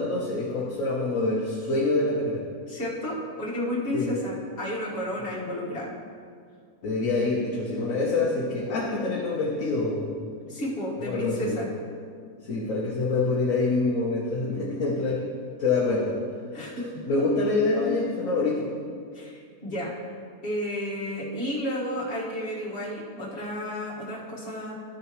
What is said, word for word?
No sé, es como- suena como el sueño de la película. Porque es muy Sí, princesa. Hay una corona involucrada. debería ir, de hecho, si en una de esas, es que, ah, tenerle un vestido Sí, po, de o algo así. princesa. Sí, para que se pueda morir ahí mismo mientras, mientras se da cuenta. Me gusta la idea, oye, suena bonito. Ya. Eh, y luego hay que ver igual otra, otras cosas